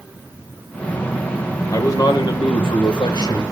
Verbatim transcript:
I was not in the mood to look up soon.